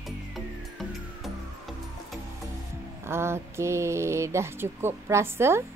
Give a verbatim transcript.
Okey, dah cukup rasa.